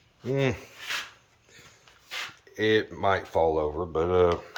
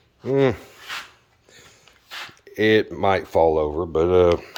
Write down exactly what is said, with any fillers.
Mm. It might fall over, but uh,